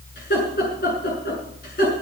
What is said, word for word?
(no speech)